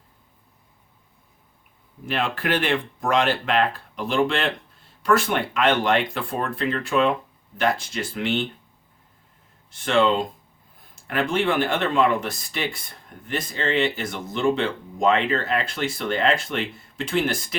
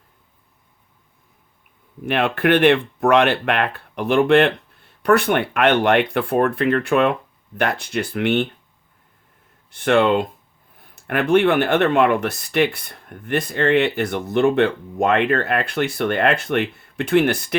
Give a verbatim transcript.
Now, could they have brought it back a little bit? Personally, I like the forward finger choil. That's just me. So, and I believe on the other model, the sticks, this area is a little bit wider actually. So they actually, between the sticks,